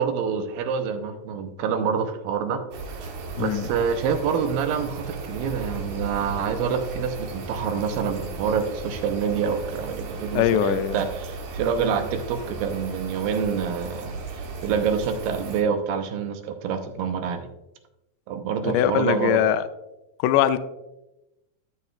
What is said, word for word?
برضه حلوة زي ما احنا بنتكلم برضه في الحوار ده. بس مم. شايف برضه إنها لها مخاطر كبيرة. يعني أنا عايز أقول لك في ناس بتنتحر مثلا في حوار السوشيال ميديا والكلام ده مثلا. ايوه ايوه. بتاع في راجل على التيك توك كان من يومين آه، يقول لك جاله سكتة قلبية وبتاع علشان الناس كانت طلعت تتنمر عليه. طب برضه هي الحوار اقول ده لك برضه. هي كل واحد